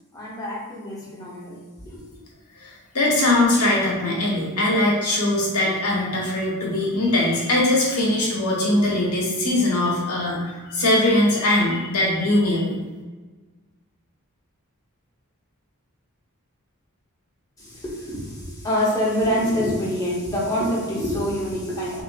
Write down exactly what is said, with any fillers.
and the active waste phenomenon. That sounds right up my alley. I like shows that aren't afraid to be intense. I just finished watching the latest season of uh, Severance and that blew me away. Uh, Severance is brilliant. The concept is so unique and